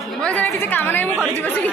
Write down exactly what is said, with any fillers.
मोर जने किसी काम नहीं, मु करूची बसी।